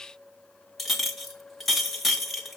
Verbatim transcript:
(no speech)